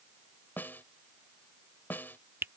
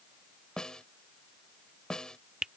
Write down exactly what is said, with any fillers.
(no speech)